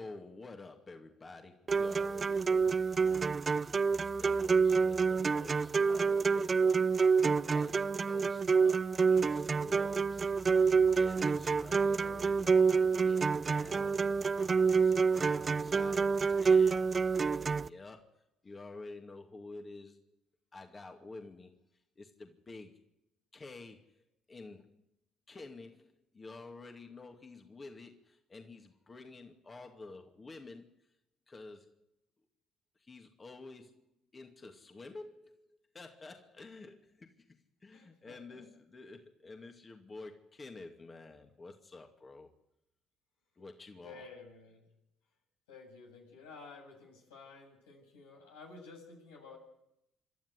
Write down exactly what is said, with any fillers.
Oh, what up, everybody? Yeah, you already know who it is I got with me. It's the big K in Kenneth. You already know he's with it, and he's bringing all the women because he's always into swimming. and this and it's your boy Kenneth, man. What's up, bro? What you on? Hey, man. Thank you, thank you. Ah, everything's fine, thank you. I was just thinking about